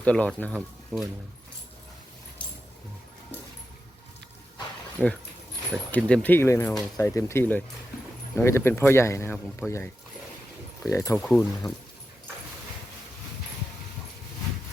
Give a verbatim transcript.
ตลอดนะครับทุกคนเออกินเต็มที่เลยนะครับใส่เต็มที่เลยแล้วก็จะเป็นพ่อใหญ่นะครับผมพ่อใหญ่พ่อใหญ่ทองคูณนะครับ